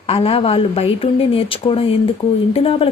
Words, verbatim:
అలా వాళ్ళు బయట ఉండి నేర్చుకోవడం ఎందుకు, ఇంటి లోపల